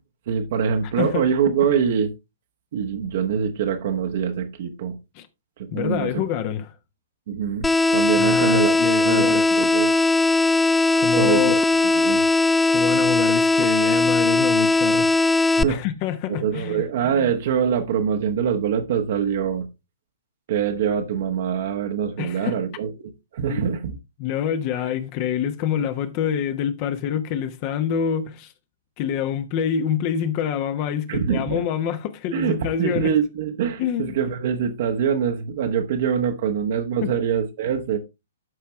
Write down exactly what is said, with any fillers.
Sí, por ejemplo, hoy jugó y, y yo ni siquiera conocía ese equipo. Yo no, ¿Verdad? no Hoy sé. jugaron. Ujú. También acá en Ah, sí, hoy el, en el jugaron. fútbol, por eso ¿Cómo, también. cómo van a jugar? Dice que Día de Madre, eso muy charro. Eso no sé. Ah, de hecho, la promoción de las boletas salió que lleva a tu mamá a vernos jugar, algo así. No, ya, increíble. Es como la foto de- del parcero que le está dando, que le da un Play, un Play cinco a la mamá. Dice que te amo, mamá. Felicitaciones. Sí, sí. Es que felicitaciones. Ah, yo pillé uno con un Xbox Series S